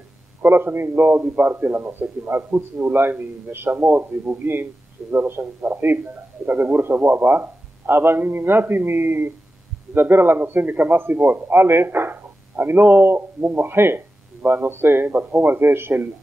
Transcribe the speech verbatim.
כל השנים לא דיברתי על הנושא כמעט, חוץ מאולי מנשמות, דיווגים, שזה לא שאני מרחיב את הדיבור השבוע הבא, אבל אני נמנעתי לדבר על הנושא מכמה סיבות. א', אני לא מומחה בנושא, בתחום הזה של